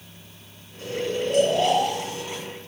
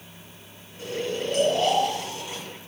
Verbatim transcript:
(no speech)